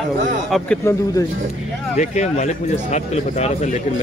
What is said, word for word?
अब कितना दूध है? देखिए मालिक मुझे सात किलो बता रहा था, लेकिन